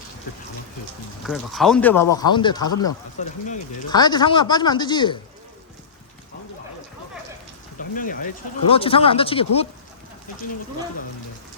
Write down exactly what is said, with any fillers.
그러니까 가운데 봐봐. 가운데 다섯 명. 가야 돼 상우야. 빠지면 안 되지. 한 명이 아예 쳐줘. 그렇지 상우야. 안 다치게 굿. 해주는 것도 나쁘지 않은데.